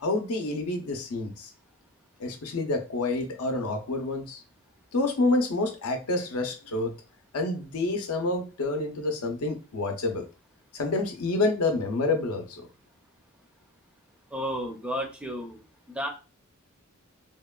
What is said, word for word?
how they elevate the scenes, especially the quiet or an awkward ones. Those moments most actors rush truth and they somehow turn into the something watchable. Sometimes even the memorable also. Oh, got you. The